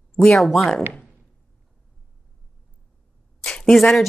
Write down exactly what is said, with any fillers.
We are one. These energies